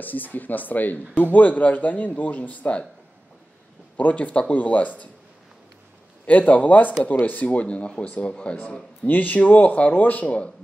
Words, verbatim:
российских настроений. Любой гражданин должен встать против такой власти. Эта власть, которая сегодня находится в Абхазии, ничего хорошего